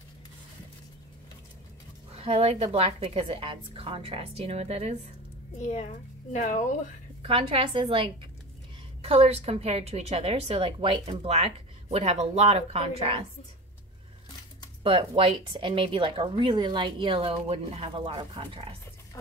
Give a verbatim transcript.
I like the black because it adds contrast. Do you know what that is? Yeah. No. Contrast is like colors compared to each other. So like white and black would have a lot of contrast. But white and maybe like a really light yellow wouldn't have a lot of contrast.